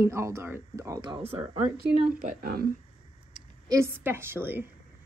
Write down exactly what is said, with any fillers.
all, dar all dolls are, aren't, you know, but um, especially